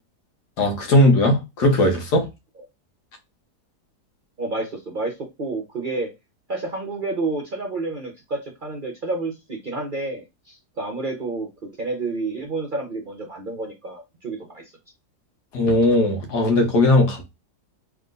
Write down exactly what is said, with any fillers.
아, 그 정도야? 그렇게 맛있었어? 어, 맛있었어. 맛있었고, 그게 사실 한국에도 찾아보려면은 규카츠 파는 데 찾아볼 수 있긴 한데, 그 아무래도 그 걔네들이 일본 사람들이 먼저 만든 거니까 그쪽이 더 맛있었지. 오, 아, 근데 거긴 한번 가,